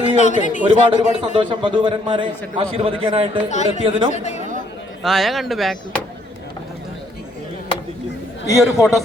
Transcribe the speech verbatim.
ഒരുപാട് ഒരുപാട് സന്തോഷം വധൂവരന്മാരെ ആശീർവദിക്കാനായിട്ട് ഇവിടെ എത്തിയതിനും. ഈ ഒരു ഫോട്ടോ